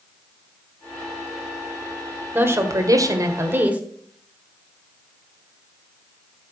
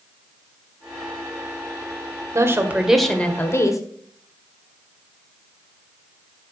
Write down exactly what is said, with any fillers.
Social perdition at the least.